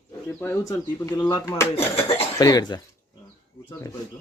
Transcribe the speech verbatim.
ते पाय उचलती पण त्याला लात मारायचा पलीकडचा उचलते पाय तो